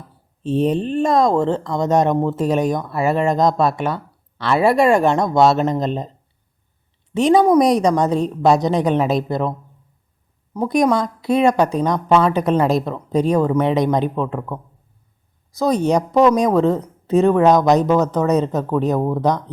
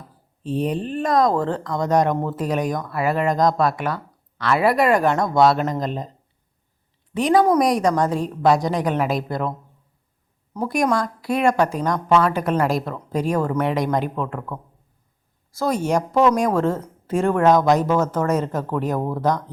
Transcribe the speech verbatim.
எல்லா ஒரு அவதார மூர்த்திகளையும் அழகழகாக பார்க்கலாம். அழகழகான வாகனங்களில் தினமுமே இதை மாதிரி பஜனைகள் நடைபெறும். முக்கியமாக கீழே பார்த்திங்கன்னா பாட்டுகள் நடைபெறும். பெரிய ஒரு மேடை மாதிரி போட்டிருக்கோம். ஸோ எப்போவுமே ஒரு திருவிழா வைபவத்தோடு இருக்கக்கூடிய ஊர் தான்